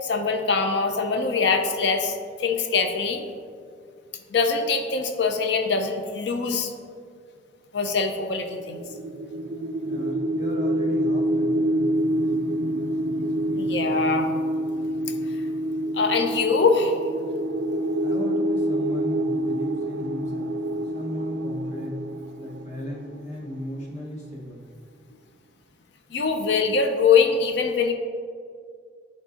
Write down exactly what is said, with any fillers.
someone calmer, someone who reacts less, thinks carefully, doesn't take things personally, and doesn't lose herself over little things. Yeah, you're already halfway. Yeah. Uh, and you? I want to be someone who believes in himself, someone confident, like balanced and emotionally stable. You will. You're growing even when